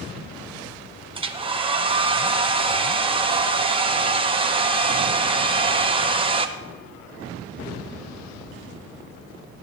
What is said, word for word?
(no speech)